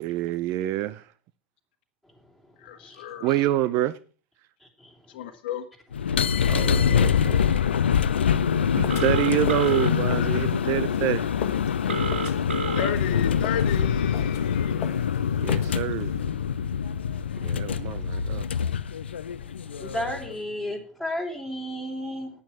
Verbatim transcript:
Yeah, yeah. Yes, sir. When yours, bro? twenty-four. thirty years old, boys. thirty, thirty. thirty, thirty. Yes, sir. Yeah, that was mama right there. thirty, thirty.